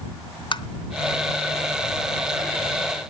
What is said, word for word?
(no speech)